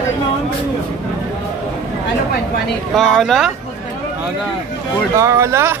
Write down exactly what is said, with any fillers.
Ano, one eight? Kakala? Kakala.